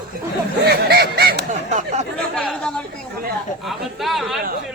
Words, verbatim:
அவன் தான்